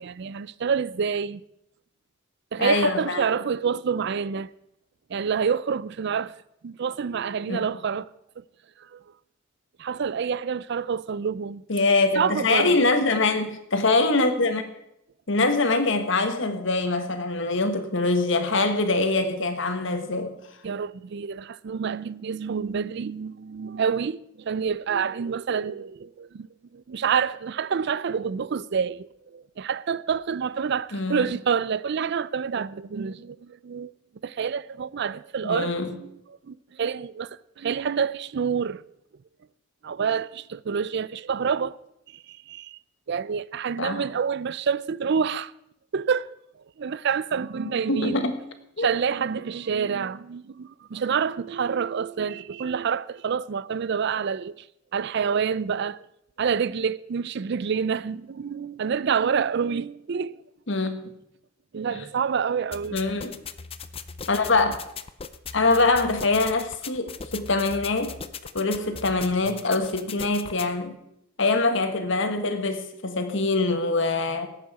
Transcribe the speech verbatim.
يعني هنشتغل إزاي؟ تخيّلي حتى أيوه مش فعلًا. هيعرفوا يتواصلوا معانا، يعني اللي هيخرج مش هنعرف نتواصل مع أهالينا لو إمم. خرجت. حصل أي حاجة مش هاعرف أوصل لهم، ياه! طب صعبة تخيّلي برضه. الناس زمان تخيّلي الناس زمان الناس زمان كانت عايشة إزاي مثلًا من غير تكنولوجيا، الحياة البدائية دي كانت عاملة إزاي؟ يا ربي! ده أنا حاسة إن هُم أكيد بيصحوا من بدري أوي، عشان يبقى قاعدين مثلًا مش عارفة أنا حتى مش عارفة يبقوا بيطبخوا إزاي، يعني حتى الطبخ معتمد على التكنولوجيا إمم. والّا كل حاجة معتمدة على التكنولوجيا. متخيلة إن هُم قاعدين في الأرض، إمم. تخيلي إن مثلًا تخيلي حتى ما فيش نور، أهو بقى ما فيش تكنولوجيا، ما فيش كهربا. يعني هننام من صح. أول ما الشمس تروح، من خمسة نكون نايمين، مش هنلاقي حد في الشارع، مش هنعرف نتحرك أصلًا، يعني تبقى كل حركتِك خلاص معتمدة بقى على ال على الحيوان بقى، على رجلِك، نمشي برجلينا، هنرجع ورا أوي. إمم. لأ دي صعبة أوي، أوي. إمم. أنا بقى أنا بقى متخيّلة نفسي في التمانينات ولسه التمانينات أو الستينات يعني، أيام ما كانت البنات بتلبس فساتين و